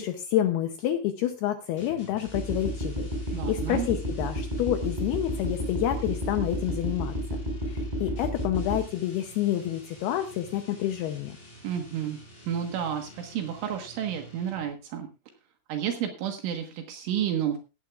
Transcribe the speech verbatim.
все мысли и чувства о цели, даже противоречивые. И Ладно. спроси себя, что изменится, если я перестану этим заниматься. И это помогает тебе яснее увидеть ситуацию и снять напряжение. Мгм. Ну да, спасибо, хороший совет, мне нравится. А если после рефлексии, ну,